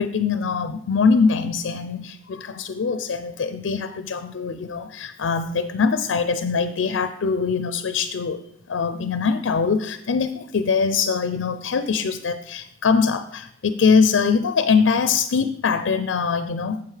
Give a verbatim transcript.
in the morning times, and when it comes to works, and they, they have to jump to you know uh, like another side, as in like they have to you know switch to uh, being a night owl, then definitely there's uh, you know health issues that comes up, because uh, you know the entire sleep pattern uh, you know